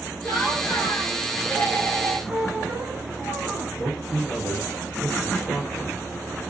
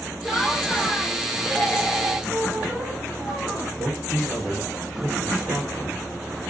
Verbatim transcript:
Wait, see others.